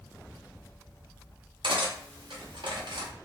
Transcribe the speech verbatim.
(no speech)